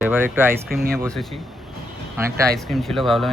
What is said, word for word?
এবার একটু আইসক্রিম নিয়ে বসেছি, অনেকটা আইসক্রিম ছিল, ভাবলাম